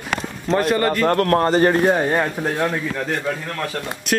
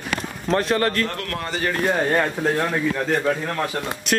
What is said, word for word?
माशाल्लाह जी। सब मां दे जड़ी है इत्थे ले जाना नगीना दे बैठी ना माशाल्लाह।